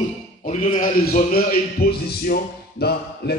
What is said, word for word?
On lui donnera les honneurs et une position dans les